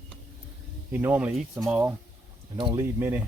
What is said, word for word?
He normally eats them all and don't leave many